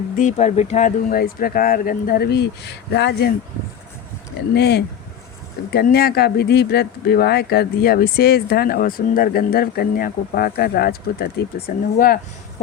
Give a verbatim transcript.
गद्दी पर बिठा दूंगा। इस प्रकार गंधर्वी राज ने कन्या का विधिव्रत विवाह कर दिया। विशेष धन और सुंदर गंधर्व कन्या को पाकर राजपूत अति प्रसन्न हुआ।